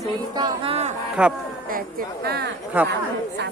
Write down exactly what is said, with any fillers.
ศูนย์เก้าห้าครับแปดเจ็ดห้าครับ